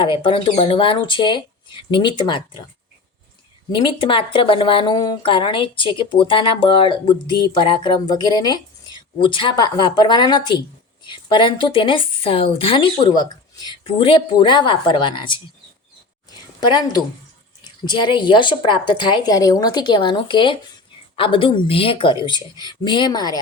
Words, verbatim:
આવે, પરંતુ બનવાનું છે નિમિત્ત માત્ર. નિમિત્ત માત્ર બનવાનું કારણ એ જ છે કે પોતાના બળ, બુદ્ધિ, પરાક્રમ વગેરેને ઓછા વાપરવાના નથી, પરંતુ તેને સાવધાનીપૂર્વક પૂરેપૂરા વાપરવાના છે. પરંતુ જ્યારે યશ પ્રાપ્ત થાય ત્યારે એવું નથી કહેવાનું કે આ બધું મેં કર્યું છે, મેં માર્યા